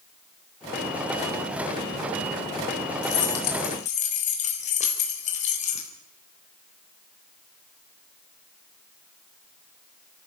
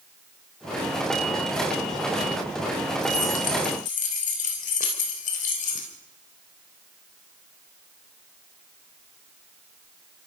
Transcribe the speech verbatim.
(no speech)